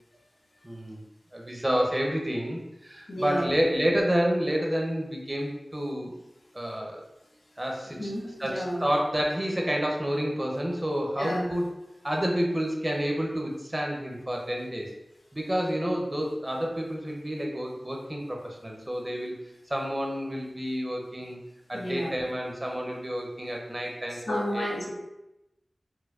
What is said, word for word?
Mm. We saw everything, but Yeah. la- later than later than we came to uh, have such, Mhm. such Yeah. thought that he is a kind of snoring person. So how Yeah. could other peoples can able to withstand him for ten days? Because you know those other peoples will be like wo- working professionals, so they will someone will be working at Yeah. daytime and someone will be working at night time for eight. Someone